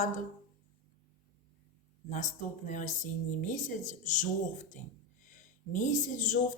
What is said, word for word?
Наступний осінній місяць – жовтень. Місяць жовтень